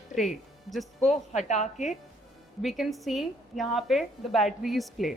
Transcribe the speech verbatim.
Tray जिसको हटा के वी कैन सी यहाँ पे द बैटरीज प्ले।